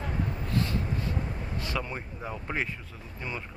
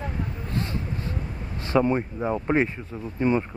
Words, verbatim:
Самы, да, плещутся тут немножко.